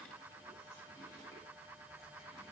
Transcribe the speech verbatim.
(no speech)